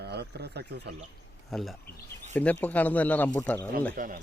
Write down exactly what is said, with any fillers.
അതത്ര സക്സസ് അല്ല അല്ല പിന്നെ ഇപ്പോൾ കാണുന്നതെല്ലാം റംബൂട്ടാനാണ് അല്ലേ?